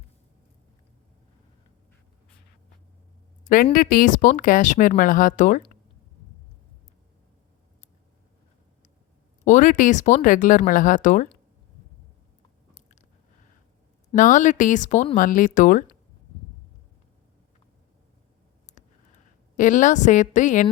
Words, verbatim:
ரெண்டு டீஸ்பூன் காஷ்மீர் மிளகாத்தூள், ஒரு டீஸ்பூன் ரெகுலர் மிளகாத்தூள், நாலு டீஸ்பூன் மல்லித்தூள் எல்லாம் சேர்த்து எண்ணெய்